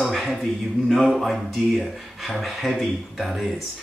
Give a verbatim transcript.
so heavy, you've no idea how heavy that is.